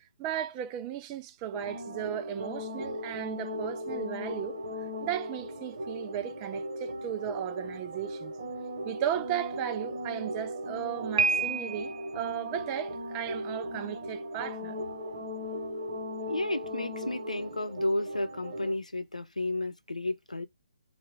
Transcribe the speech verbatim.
But recognition provides the emotional and the personal value that makes me feel very connected to the organizations. Without that value, I am just a mercenary. Uh, with it, I am a committed partner. Yeah, it makes me think of those uh, companies with a famous great culture